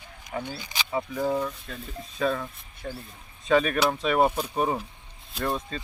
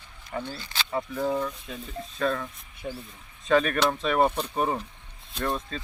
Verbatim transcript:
आणि आपल्या शालिग्राम शालिग्रामचा वापर करून व्यवस्थित